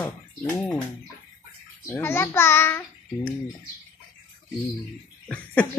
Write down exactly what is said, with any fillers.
Hmm. Ayan, hala pa. Hmm. Hmm.